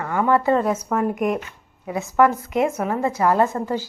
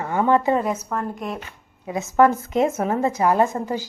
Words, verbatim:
ఆ మాత్రం రెస్పాన్స్కే రెస్పాన్స్కే సునంద చాలా సంతోషి